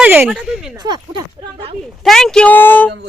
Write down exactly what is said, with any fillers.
যায়নি। Thank you.